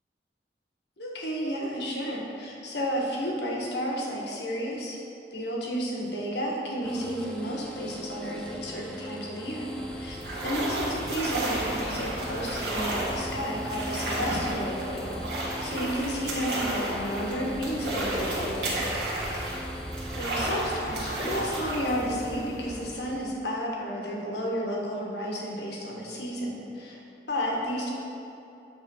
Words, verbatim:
Okay, yeah, sure. So a few bright stars like Sirius, Betelgeuse, and Vega can be seen from most places on Earth at certain times of year. And these, these objects get close to the middle of the sky called a celestial eclipse. So you can see them all over it means that they're eclipse. Now, sunspots only are to see because the sun is at or they're below your local horizon based on the season. But these